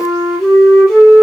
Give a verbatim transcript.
(no speech)